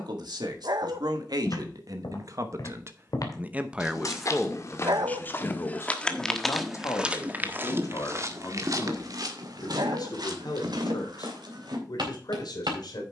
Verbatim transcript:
Michael the Sixth was grown aged and incompetent, and the empire was full of ambitious generals who would not tolerate the Tatars on the throne. They were also repellent Turks, which his predecessors had